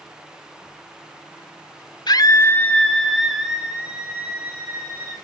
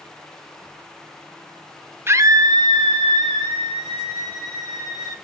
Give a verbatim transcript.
(no speech)